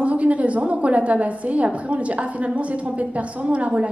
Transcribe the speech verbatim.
sans aucune raison, donc on l'a tabassé et après on a dit ah finalement on s'est trompé de personne, on l'a relâché.